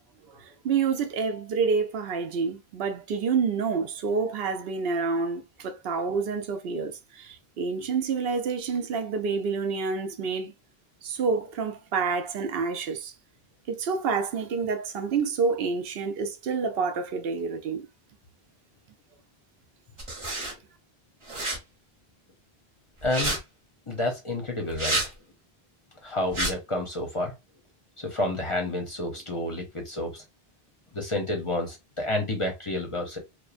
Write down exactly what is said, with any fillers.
We use it every day for hygiene. But did you know soap has been around for thousands of years? Ancient civilizations like the Babylonians made soap from fats and ashes. It's so fascinating that something so ancient is still a part of your daily routine. And that's incredible, right? How we have come so far. So, from the hand made soaps to liquid soaps, the scented ones, the antibacterial ones,